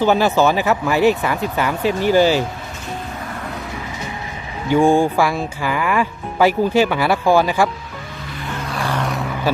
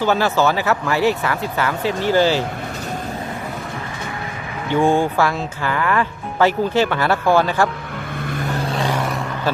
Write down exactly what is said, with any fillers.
สุวรรณสอนนะครับหมายเลขสามสิบสามเส้นนี้เลยอยู่ฝั่งขาไปกรุงเทพมหานครนะครับ